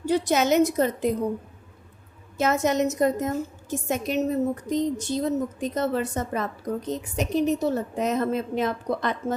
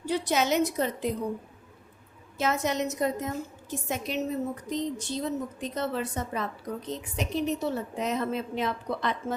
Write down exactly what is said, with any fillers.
जो चैलेंज करते हो। क्या चैलेंज करते हैं हम कि सेकंड में मुक्ति, जीवन मुक्ति का वर्षा प्राप्त करो, कि एक सेकंड ही तो लगता है हमें अपने आप को आत्मा